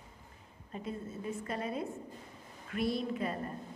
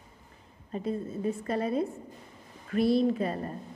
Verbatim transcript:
That is, this color is green color.